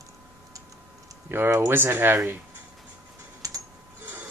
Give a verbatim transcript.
You're a wizard, Harry.